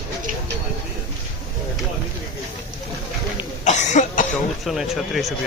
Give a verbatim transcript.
ચૌદસો ને છત્રીસ રૂપિયા